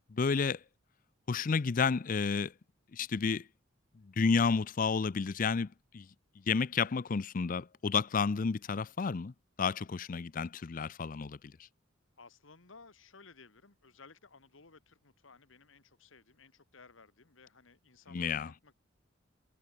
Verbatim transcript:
Böyle hoşuna giden, eee, işte, bir dünya mutfağı olabilir. Yani, y yemek yapma konusunda odaklandığın bir taraf var mı? Daha çok hoşuna giden türler falan olabilir. Aslında şöyle diyebilirim, özellikle Anadolu ve Türk mutfağı, hani, benim en çok sevdiğim, en çok değer verdiğim ve, hani, Değil mi insanlara ya? tanıtmak